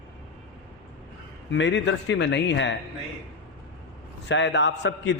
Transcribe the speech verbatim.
मेरी दृष्टि में नहीं है, नहीं। शायद आप सबकी